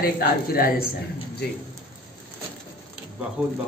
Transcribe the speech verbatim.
एक आरुषि राजेश जी बहुत बहुत